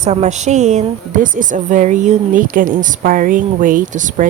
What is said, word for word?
Sa machine, this is a very unique and inspiring way to spread